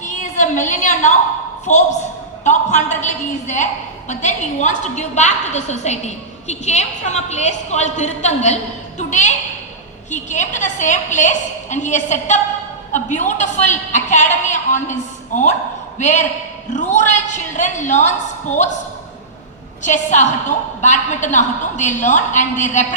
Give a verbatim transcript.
He is a millionaire now. Forbes top one hundred list, he is there. But then he wants to give back to the society. He came from a place called Tiruthangal. Today, he came to the same place and he has set up a beautiful academy on his own where rural children learn sports, chess ahatum, badminton ahatum, they learn and they represent